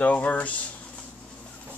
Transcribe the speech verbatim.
Overs.